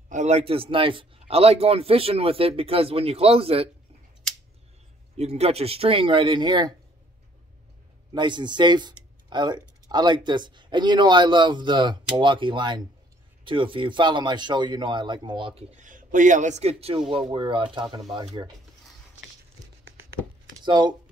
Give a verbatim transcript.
I like this knife. I like going fishing with it because when you close it, you can cut your string right in here. Nice and safe. I like, I like this. And you know I love the Milwaukee line too. If you follow my show, you know I like Milwaukee. But yeah, let's get to what we're uh, talking about here. So